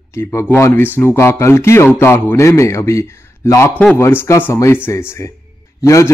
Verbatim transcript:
कि भगवान विष्णु का कल्कि अवतार होने में अभी लाखों वर्ष का समय शेष है। यह